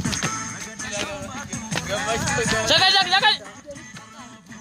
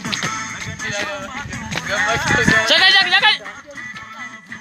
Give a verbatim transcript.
Jaga, jaga, jaga.